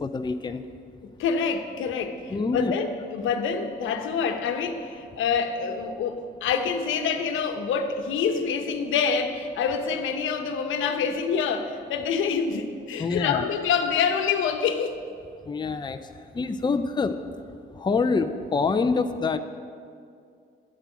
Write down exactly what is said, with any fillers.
for the weekend. Correct, correct. But Mm. then, but then that's what I mean. Uh, I can say that you know what he's facing there. I would say many of the women are facing here. That Yeah, round the clock they are only working. yeah, exactly. So the whole point of that